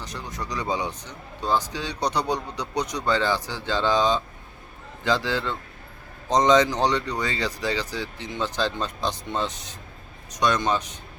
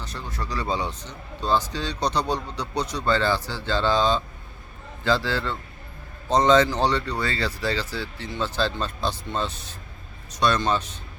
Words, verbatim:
আশা করি সকলে ভালো আছে। তো আজকে কথা বলবো, তো প্রচুর বাইরে আছে যারা যাদের অনলাইন অলরেডি হয়ে গেছে, দেখা গেছে তিন মাস চার মাস পাঁচ মাস ছয় মাস